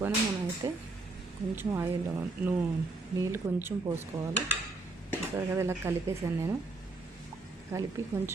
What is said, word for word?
మనం అయితే కొంచెం ఆయిల్ నువ్వు నీళ్ళు కొంచెం పోసుకోవాలి. చూసారు కదా ఇలా కలిపేసాను నేను. కలిపి కొంచెం